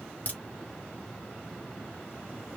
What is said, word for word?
(no speech)